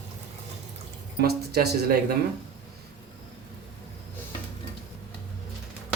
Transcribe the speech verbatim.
मस्त चहा शिजला एकदम.